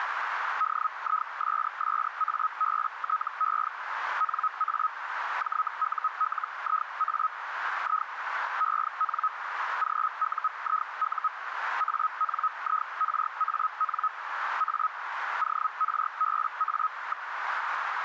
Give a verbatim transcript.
(no speech)